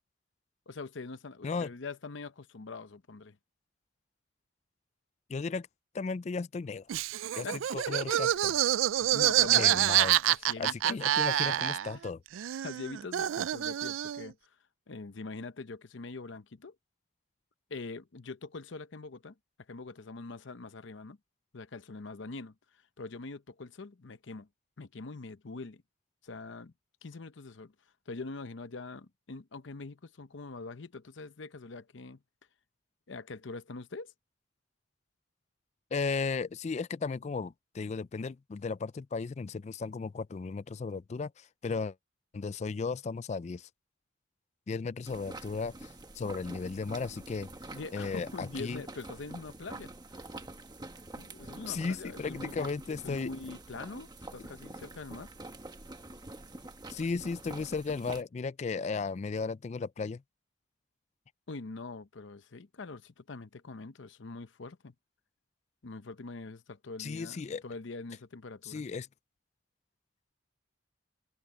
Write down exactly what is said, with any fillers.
O sea, ustedes no están, No, ustedes ya están medio acostumbrados, supondré. yo directamente ya estoy negro. Ya estoy color capto. No, pero pues, Quemado. así Así que evitas, ya te imaginas cómo está todo. así evitas los cortes de piel, porque eh, imagínate yo que soy medio blanquito. Eh, yo toco el sol acá en Bogotá. Acá en Bogotá estamos más, a- más arriba, ¿no? O sea, acá el sol es más dañino. Pero yo medio toco el sol, me quemo. Me quemo y me duele. O sea, quince minutos de sol. Entonces yo no me imagino allá, en- aunque en México son como más bajitos. ¿Tú sabes de casualidad que, a qué altura están ustedes? Eh, sí, es que también como te digo, depende del- de la parte del país. En el centro están como cuatro mil metros sobre altura, pero donde soy yo estamos a diez diez metros sobre altura sobre el nivel de mar, así que Die- eh, diez aquí, metros. Tú estás en una playa. Eso es una sí, playa. sí, Eso no es, prácticamente eso es estoy, muy plano. Estás casi cerca del mar. sí, sí, estoy muy cerca del mar. Mira que eh, a media hora tengo la playa. Uy, no, pero ese calorcito también te comento. Eso es muy fuerte. Muy fuerte, imagínate estar todo el Sí, día, sí, eh, todo el día en esa temperatura. sí, es,